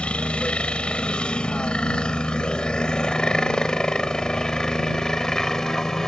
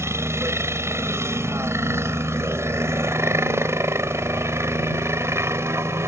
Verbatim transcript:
(no speech)